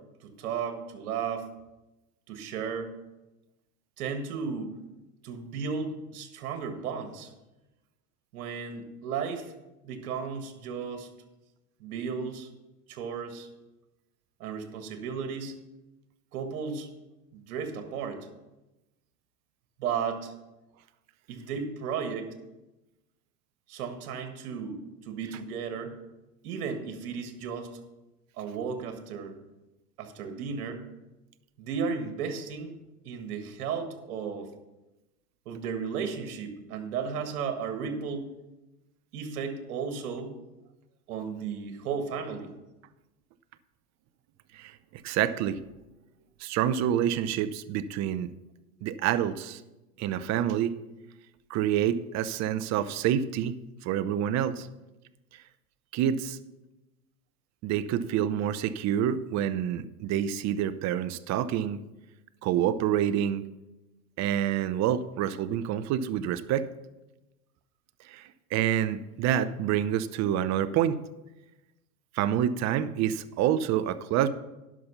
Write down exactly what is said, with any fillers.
to talk, to laugh, to share, tend to to build stronger bonds. When life becomes just bills, chores, and responsibilities, couples drift apart. But if they project some time to, to be together, even if it is just a walk after, after dinner, they are investing in the health of, of their relationship. And that has a, a ripple effect also on the whole family. Exactly. Strong relationships between the adults in a family create a sense of safety for everyone else. Kids, they could feel more secure when they see their parents talking, cooperating, and, well, resolving conflicts with respect. And that brings us to another point. Family time is also a classroom.